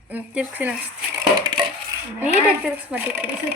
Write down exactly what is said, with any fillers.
ತಿರ್ಗಿಸಿ ನೀಟಾಗಿ ತಿರ್ಗಿಸ್ ಮತ್ತೆ